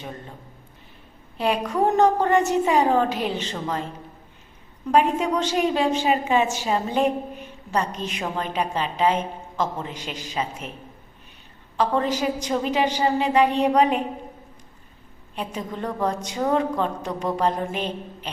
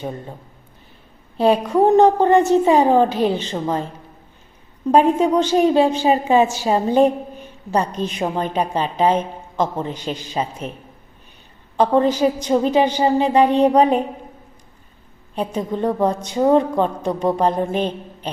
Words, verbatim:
চলল। এখন অপরাজিতার অঢেল সময়। বাড়িতে বসেই ব্যবসার কাজ সামলে বাকি সময়টা কাটায় অপরেশের সাথে। অপরেশের ছবিটার সামনে দাঁড়িয়ে বলে, এতগুলো বছর কর্তব্য পালনে